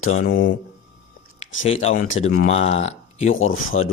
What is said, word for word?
ተኑ ሸይጣውን ትድማ ይቆርፈዱ